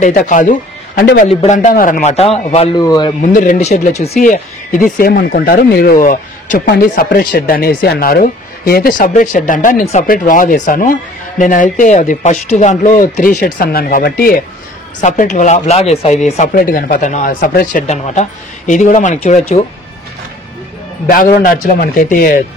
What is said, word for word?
అయితే కాదు అంటే వాళ్ళు ఇప్పుడు అంటున్నారు అనమాట. వాళ్ళు ముందు రెండు షెడ్లు చూసి ఇది సేమ్ అనుకుంటారు, మీరు చెప్పండి సపరేట్ షెడ్ అనేసి అన్నారు. ఇదైతే సపరేట్ షెడ్ అంట. నేను సపరేట్ వ్లాగ్ వేసాను. నేనైతే అది ఫస్ట్ దాంట్లో త్రీ షెడ్స్ అన్నాను కాబట్టి సపరేట్ వ్లాగ్ వేసా. ఇది సపరేట్ గణపతి సపరేట్ షెడ్ అనమాట. ఇది కూడా మనకి చూడొచ్చు బ్యాక్గ్రౌండ్ ఆర్చ్ లో మనకైతే